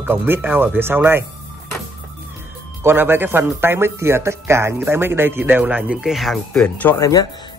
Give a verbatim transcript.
cổng mid out ở phía sau này. Còn về cái phần tay mic thì tất cả những tay mic ở đây thì đều là những cái hàng tuyển chọn em nhé.